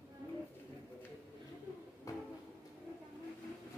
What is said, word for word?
(no speech)